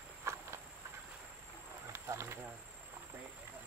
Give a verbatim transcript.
Tầm bệ